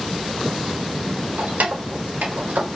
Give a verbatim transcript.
(no speech)